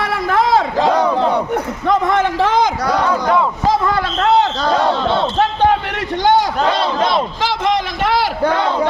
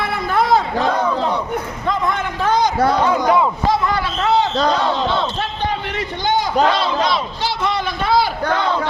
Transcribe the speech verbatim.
Halangar! Down, down! Nob Halangar! Down, down! Nob Halangar! Down, down! Sartar Miri Chilla! Down, down! Nob Halangar! Down, down!